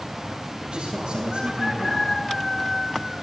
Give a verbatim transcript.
Just saw someone sneaking through.